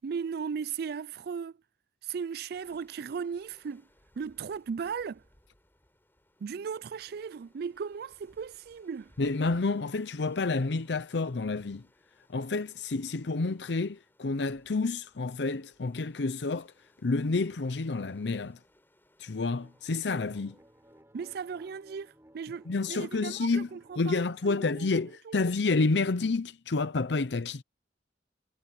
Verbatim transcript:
Mais non, mais c'est affreux. C'est une chèvre qui renifle le trou de balle d'une autre chèvre. Mais comment c'est possible? Mais maman, en fait, tu vois pas la métaphore dans la vie. En fait, c'est c'est pour montrer qu'on a tous, en fait, en quelque sorte, le nez plongé dans la merde. Tu vois? C'est ça la vie. Mais ça veut rien dire. Mais je, Bien mais sûr que évidemment que je si. comprends pas. Regarde, Ça toi, veut ta rien vie, dire est- du ta tout. vie, elle est merdique. Tu vois, papa, il t'a quitté.